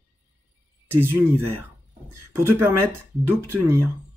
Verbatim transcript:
tes univers, pour te permettre d'obtenir